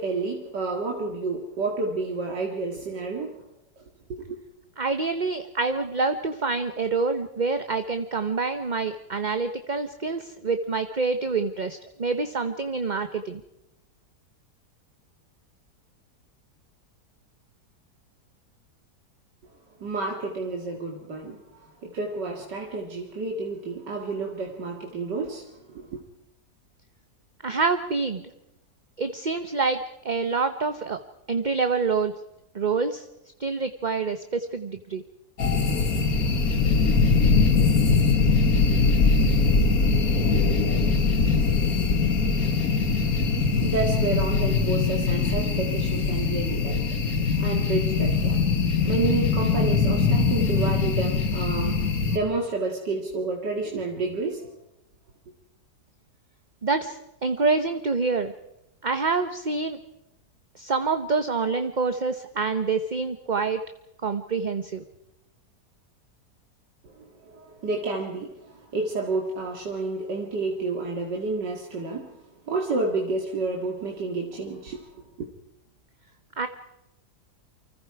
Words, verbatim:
Ellie, uh, what would you, what would be your ideal scenario? Ideally, I would love to find a role where I can combine my analytical skills with my creative interest, maybe something in marketing. Marketing is a good one. It requires strategy, creativity. Have you looked at marketing roles? I have peaked. It seems like a lot of entry level roles, roles still require a specific degree. That's where online courses and certification can really help and bridge that gap. Many companies are starting to value them uh, demonstrable skills over traditional degrees. That's encouraging to hear. I have seen some of those online courses and they seem quite comprehensive. They can be. It's about uh, showing initiative and a willingness to learn. What's your biggest fear about making a change? I,